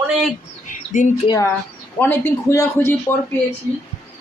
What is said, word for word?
অনেক দিন অনেক দিন খোঁজাখুঁজির পর পেয়েছি।